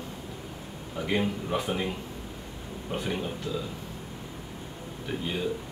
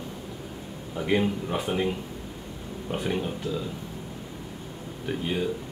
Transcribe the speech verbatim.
Again, roughening, roughening up the the ear